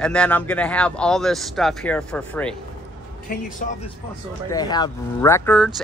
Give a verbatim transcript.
and then I'm gonna have all this stuff here for free. Can you solve this puzzle right They here? have records